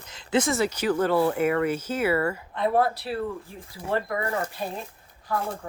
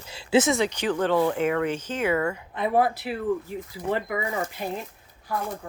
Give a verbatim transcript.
This is a cute little area here. I want to use wood burn or paint hologram.